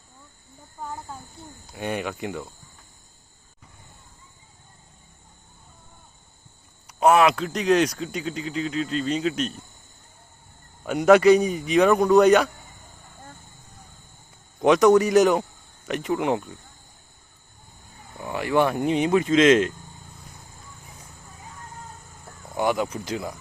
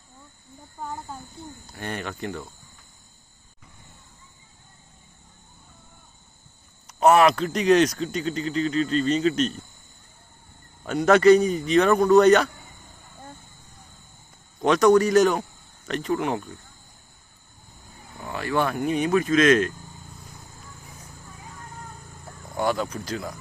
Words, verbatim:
ഏ കളിക്കണ്ടോ? ആ കിട്ടി ഗേസ്, കിട്ടി കിട്ടി കിട്ടി കിട്ടി കിട്ടി മീൻ കിട്ടി. എന്താ കഴിഞ്ഞ് ജീവനോട് കൊണ്ടുപോയ കോലത്തെ ഊരിയില്ലല്ലോ, കഴിച്ചു കൊടുക്കണം നോക്ക്. അയ്യോ ഇനി മീൻ പിടിച്ചൂലേ? അതാ പിടിച്ചിരുന്ന